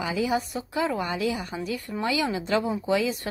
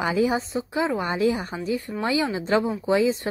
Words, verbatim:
عليها السكر وعليها هنضيف المية ونضربهم كويس في